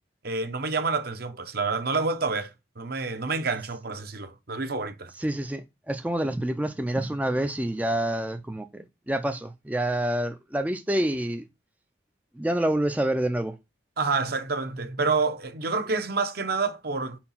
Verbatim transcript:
Eh, no me llama la atención, pues la verdad no la he vuelto a ver. No me, no me enganchó, por así decirlo. No es mi favorita. Sí, sí, sí. Es como de las películas que miras una vez y ya como que ya pasó. Ya la viste y ya no la vuelves a ver de nuevo. Ajá, exactamente. Pero eh, yo creo que es más que nada por